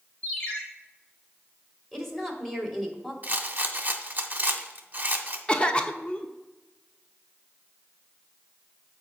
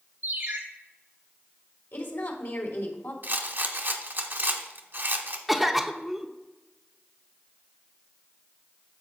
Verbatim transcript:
It is not mere inequality.